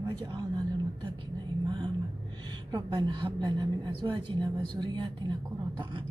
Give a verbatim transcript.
واجعلنا للمتقين إماما ربنا هب لنا من أزواجنا وذرياتنا قرة أعين